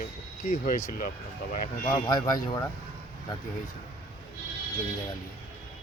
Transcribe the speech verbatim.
কি হয়েছিল আপনার বাবা? এখন ভাই ভাই ঝগড়া রাতে হয়েছিল জমি জায়গা নিয়ে।